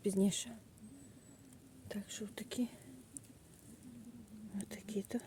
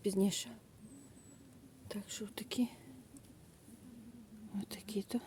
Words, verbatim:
пізніше. Так що такі, отакі то